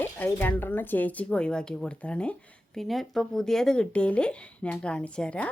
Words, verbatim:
അത് രണ്ടെണ്ണം ചേച്ചിക്ക് ഒഴിവാക്കി കൊടുത്താണ്. പിന്നെ ഇപ്പോൾ പുതിയത് കിട്ടിയതിൽ ഞാൻ കാണിച്ചു തരാം.